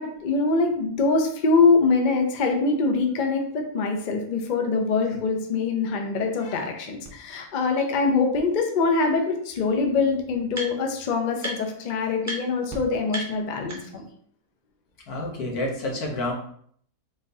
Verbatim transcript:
But you know, like those few minutes help me to reconnect with myself before the world pulls me in hundreds of directions. Uh, like I'm hoping this small habit will slowly build into a stronger sense of clarity and also the emotional balance for me. Ah, okay, that's such a ground.